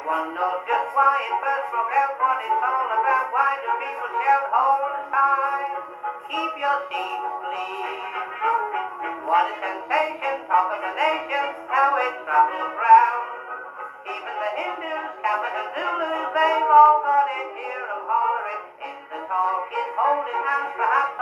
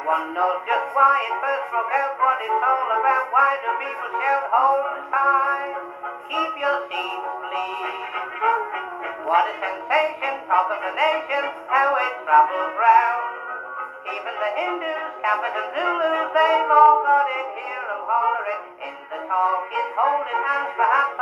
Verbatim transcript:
One knows just why it first broke out, what it's all about. Why do people shout, hold tight, keep your seats, please? What a sensation, talk of the nation, how it travels round. Even the Hindus, Kappas and Zulus, they've all got it, hear them holler it. In the talk is holding hands, perhaps